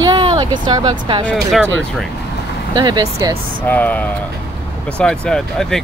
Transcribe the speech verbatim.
Yeah, like a Starbucks passion fruit. A Starbucks tea. drink. The hibiscus. Uh, besides that, I think